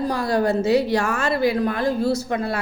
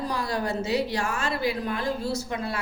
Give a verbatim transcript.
மக வந்து யார் வேணுமாலும் யூஸ் பண்ணலாம்.